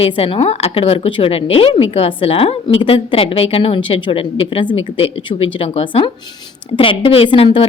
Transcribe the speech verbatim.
వేసాను అక్కడి వరకు చూడండి. మీకు అసలు మిగతా థ్రెడ్ వేయకుండా ఉంచాను చూడండి, డిఫరెన్స్ మీకు చూపించడం కోసం. థ్రెడ్ వేసినంత వరకు